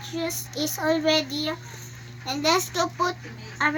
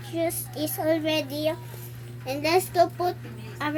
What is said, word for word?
juice is already, and let's go put our